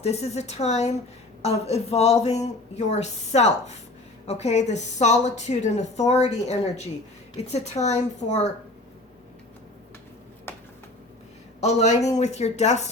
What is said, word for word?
This is a time of evolving yourself. Okay, this solitude and authority energy. It's a time for aligning with your destiny.